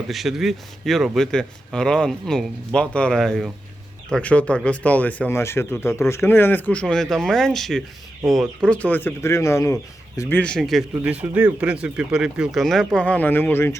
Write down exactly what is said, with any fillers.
ще дві і робити гран, ну, батарею. Так що так, осталися в нас ще тут трошки. Ну я не скажу, що вони там менші. От, просто Леся Петрівна, ну, з більшеньких туди-сюди. В принципі, перепілка непогана, не можу нічого